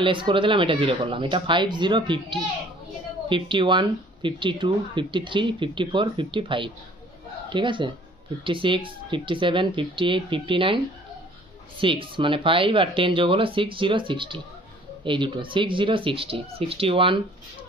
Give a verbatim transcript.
Less করে দিলাম, এটা জিরো করলাম। এটা five zero fifty, fifty one, fifty two, fifty three, fifty four, fifty five, ঠিক আছে, fifty six, fifty seven, fifty eight, fifty nine, six মানে ফাইভ আর ten যোগ হলো সিক্স জিরো সিক্সটি, এই দুটো six zero sixty, sixty one,